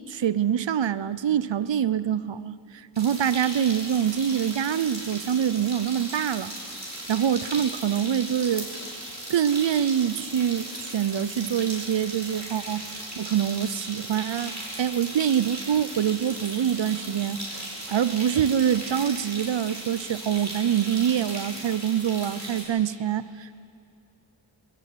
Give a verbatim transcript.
水平上来了，经济条件也会更好了，然后大家对于这种经济的压力就相对的没有那么大了，然后他们可能会就是更愿意去选择去做一些就是哦哦，我可能我喜欢，哎，我愿意读书，我就多读一段时间，而不是就是着急的说是哦，我赶紧毕业，我要开始工作，我要开始赚钱。